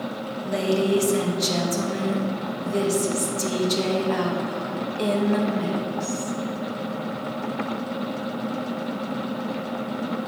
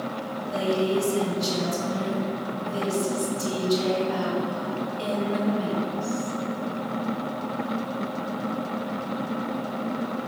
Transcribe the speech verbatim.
Ladies and gentlemen, this is D J L in the mix.